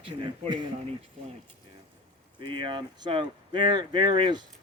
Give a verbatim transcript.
and then putting it on each flank. Yeah. The um, so there there is